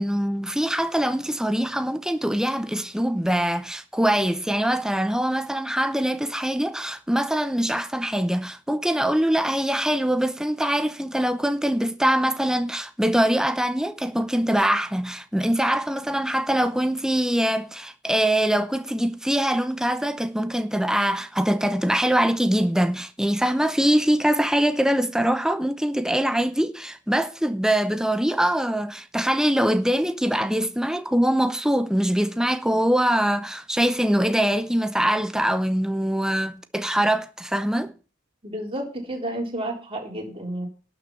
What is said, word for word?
إنه في حتى لو انتي صريحة ممكن تقوليها بأسلوب آه، كويس. يعني مثلا هو مثلا حد لابس حاجة مثلا مش أحسن حاجة، ممكن أقوله لا هي حلوة بس انت عارف انت لو كنت لبستها مثلا بطريقة تانية كانت ممكن تبقى أحلى. انت عارفة مثلا حتى لو كنتي آه، آه، لو كنت جبتيها لون كذا كانت ممكن تبقى هت- كانت هتبقى حلوة عليكي جدا. يعني فاهمة في في كذا حاجة كده للصراحة ممكن تتقال عادي، بس ب- بطريقة تخلي اللي قدامك يبقى بيسمعك وهو مبسوط، مش بيسمعك وهو شايف انه ايه ده يا ريتني ما سألت او انه اتحركت. فاهمة؟ بالظبط كده، انت معاك حق جدا يعني.